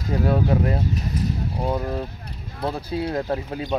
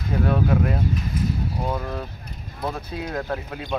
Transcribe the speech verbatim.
कर रहे हैं और बहुत अच्छी तारीफ वाली बात